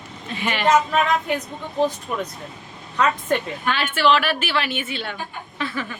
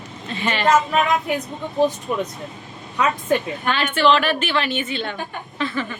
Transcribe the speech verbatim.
যেটা আপনারা ফেসবুকে পোস্ট করেছেন হার্ট শেপে হার্ট শেপ অর্ডার দিয়ে বানিয়েছিলাম